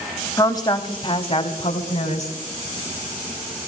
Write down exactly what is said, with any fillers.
Homes document passed out of public notice.